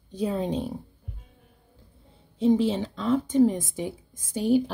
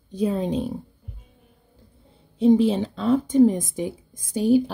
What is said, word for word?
yearning. In being optimistic state